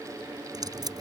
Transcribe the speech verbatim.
(no speech)